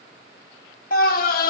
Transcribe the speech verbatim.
(no speech)